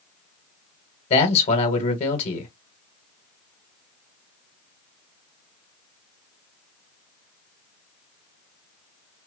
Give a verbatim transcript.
That is what I would reveal to you.